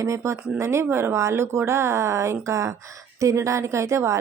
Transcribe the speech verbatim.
ఏమైపోతుందని మరి వాళ్ళు కూడా ఇంకా తినడానికైతే వాళ్ళు